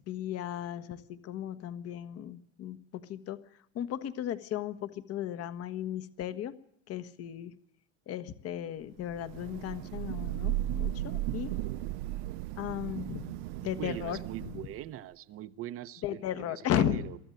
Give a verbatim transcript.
vías, así como también un poquito, un poquito de acción, un poquito de drama y misterio, que sí, este, de verdad lo enganchan a uno mucho. Y am, de Uy, hay terror, unas muy buenas, muy buenas de eh, en terror. ese género.